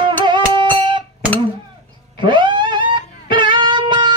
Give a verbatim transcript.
(no speech)